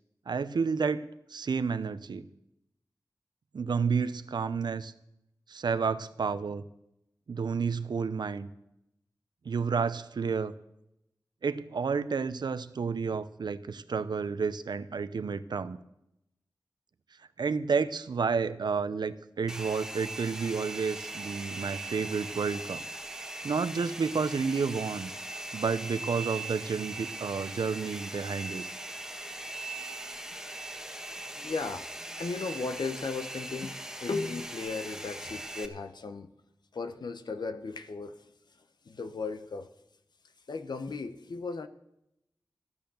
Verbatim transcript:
I feel that same energy. Gambhir's calmness, Sehwag's power, Dhoni's cool mind, Yuvraj's flair. It all tells a story of like a struggle, risk, and ultimate triumph. And that's why, uh, like it was, it will be always be my favorite World Cup. Not just because India won, but because of the journey, uh, journey behind it. Yeah, and you know what else I was thinking? Every player that C P L had some personal struggle before the World Cup. Like Gambhir, he was